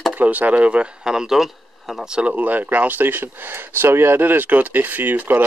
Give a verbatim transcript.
close that over and I'm done. And that's a little uh, ground station. So yeah, it is good if you've got a